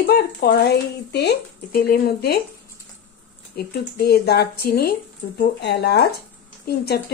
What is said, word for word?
এবার কড়াইতে তেলের মধ্যে একটু দারচিনি, দুটো এলাচ, তিন চারটে